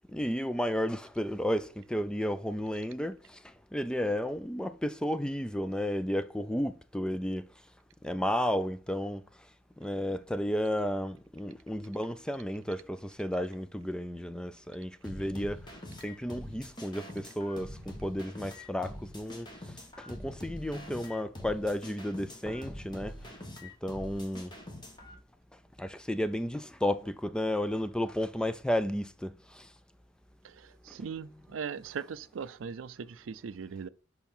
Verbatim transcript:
E o maior dos super-heróis, que em teoria é o Homelander, ele é uma pessoa horrível, né? Ele é corrupto, ele é mau, então é, teria um, um desbalanceamento, acho, para a sociedade muito grande, né? A gente viveria sempre num risco onde as pessoas com poderes mais fracos não, não conseguiriam ter uma qualidade de vida decente, né? Então, acho que seria bem distópico, né? Olhando pelo ponto mais realista. Sim, é, certas situações iam ser difíceis de lidar.